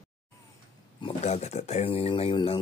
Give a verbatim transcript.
Magagata tayo ngayon ng